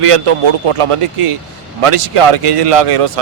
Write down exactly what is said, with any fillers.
ఎంతో మూడు కోట్ల మందికి మనిషికి ఆరు కేజీల లాగా ఈరోజు